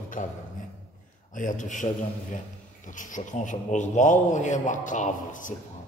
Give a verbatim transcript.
kawę, nie? A ja tu szedłem, mówię, tak z przekąsem, bo znowu nie ma kawy, chce pan.